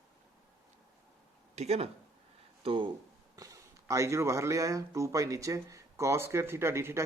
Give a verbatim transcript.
ठीक है ना। तो आई जीरो बाहर ले आया, टू पाई नीचे, cos square theta D theta